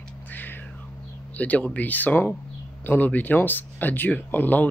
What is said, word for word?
C'est-à-dire obéissant dans l'obéissance à Dieu, Allah.